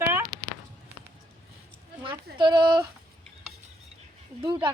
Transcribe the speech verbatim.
মাত্র দু টাকা।